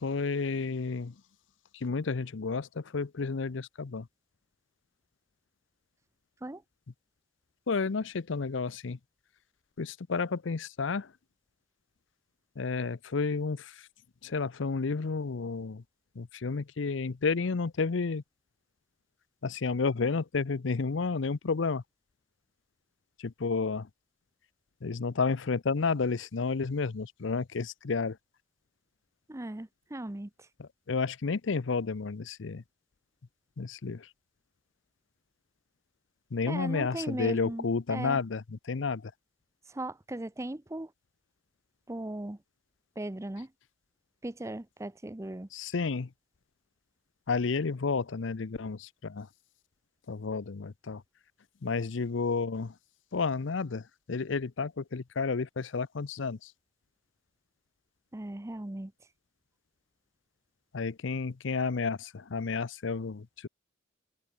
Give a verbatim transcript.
foi que muita gente gosta foi Prisioneiro de Azkaban. Foi? Foi, eu não achei tão legal assim. Porque se tu parar pra pensar, é, foi um, sei lá, foi um livro, um filme que inteirinho não teve, assim, ao meu ver, não teve nenhuma, nenhum problema. Tipo, eles não estavam enfrentando nada ali, senão eles mesmos, os problemas que eles criaram. É, realmente. Eu acho que nem tem Voldemort nesse, nesse livro. Nenhuma é, ameaça dele oculta, é. nada, não tem nada. Só, quer dizer, tem por, por Pedro, né? Peter Pettigrew. Sim. Ali ele volta, né, digamos, pra, pra Voldemort e tal. Mas digo, pô, nada. Ele, ele tá com aquele cara ali faz sei lá quantos anos. É, realmente. Aí quem, quem é a ameaça? A ameaça é o tio